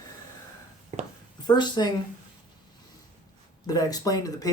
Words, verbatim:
The first thing that I explained to the patient